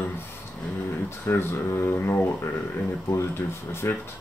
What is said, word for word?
it has uh, no uh, any positive effect